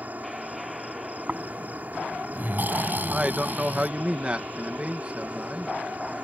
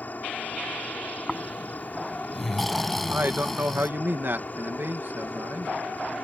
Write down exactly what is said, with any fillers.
I don't know how you mean that, Andy, so I...